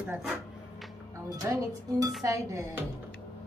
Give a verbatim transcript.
that I will join it inside the